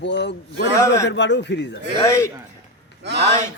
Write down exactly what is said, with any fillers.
গরিব লোকের বাড়িও ফ্রিজ আছে।